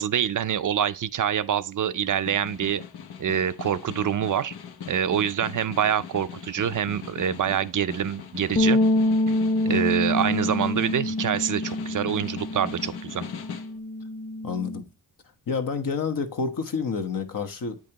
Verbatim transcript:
değil, hani olay hikaye bazlı ilerleyen bir e, korku durumu var. E, o yüzden hem bayağı korkutucu hem e, bayağı gerilim gerici. E, aynı zamanda bir de hikayesi de çok güzel, oyunculuklar da çok güzel. Anladım. Ya ben genelde korku filmlerine karşı